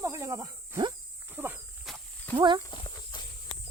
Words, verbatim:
먹을래 봐봐. 응? 줘봐. 뭐야?